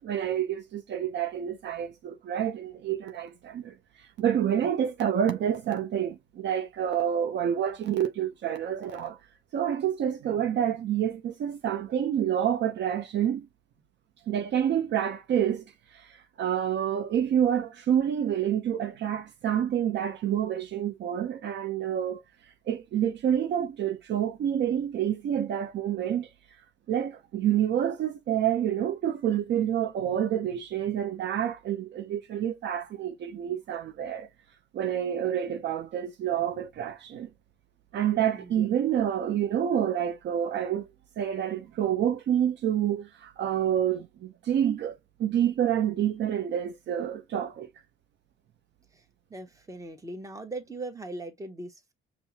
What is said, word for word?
when I used to study that in the science book, right, in eighth or ninth standard. But when I discovered this something like uh, while watching YouTube channels and all, so I just discovered that yes, this is something law of attraction that can be practiced uh, if you are truly willing to attract something that you are wishing for. And uh, it literally that uh, drove me very crazy at that moment, like universe is there, you know, to fulfill your all the wishes. And that uh, literally fascinated me somewhere when I uh, read about this law of attraction. And that even uh, you know, like uh, I would say that it provoked me to uh, dig deeper and deeper in this uh, topic. Definitely. Now that you have highlighted these